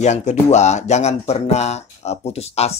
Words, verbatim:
Yang kedua, jangan pernah uh, putus asa